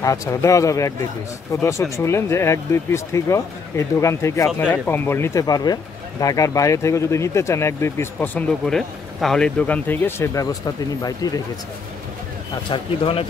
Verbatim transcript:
আচ্ছা, দেওয়া যাবে এক দুই পিস। তো দর্শক শুনলেন যে এক দুই পিস থেকেও এই দোকান থেকে আপনারা কম্বল নিতে পারবেন। ঢাকার বাইরে থেকে যদি নিতে চান এক দুই পিস পছন্দ করে, তাহলে এই দোকান থেকে সে ব্যবস্থা তিনি ভাইটি রেখেছেন। আচ্ছা, আর কি ধরনের